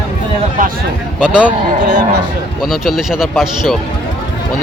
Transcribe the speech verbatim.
কত? উনচল্লিশ হাজার পাঁচশো।